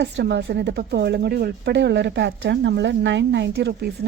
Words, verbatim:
കസ്റ്റമേഴ്സിന് ഇതിപ്പോൾ പേളും കൂടി ഉൾപ്പെടെയുള്ള ഒരു പാറ്റേൺ നമ്മൾ നയൻ നയൻറ്റി റുപ്പീസിന്